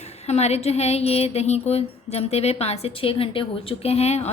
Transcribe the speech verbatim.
हमारे जो है ये दही को जमते हुए पाँच से छः घंटे हो चुके हैं और